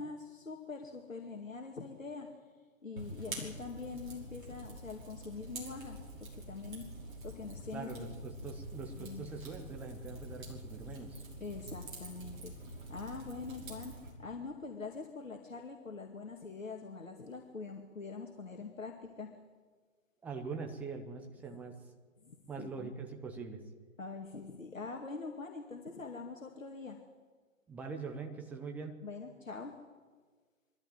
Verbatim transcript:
Súper, súper genial esa idea. Y, y así también empieza, o sea, el consumismo baja, porque también lo que nos tiene... Claro, los costos, los costos se suben, entonces la gente va a empezar a consumir menos. Exactamente. Ah, bueno, Juan. Ay, no, pues gracias por la charla y por las buenas ideas. Ojalá se las pudiéramos poner en práctica. Algunas sí, algunas que sean más, más lógicas y posibles. Ay, sí, sí. Ah, bueno, Juan, entonces hablamos otro día. Vale, Jorlen, que estés muy bien. Bueno, chao.